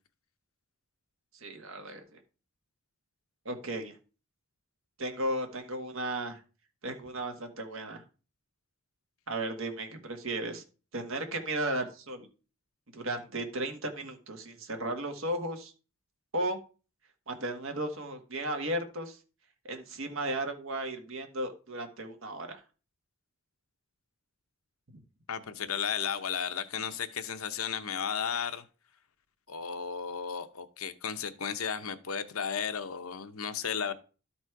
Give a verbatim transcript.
Sí, la verdad que sí. Ok, tengo, tengo una, tengo una bastante buena. A ver, dime, ¿qué prefieres? ¿Tener que mirar al sol durante treinta minutos sin cerrar los ojos o mantener los ojos bien abiertos encima de agua hirviendo durante una hora? Ah, prefiero la del agua. La verdad que no sé qué sensaciones me va a dar o, o qué consecuencias me puede traer o no sé, la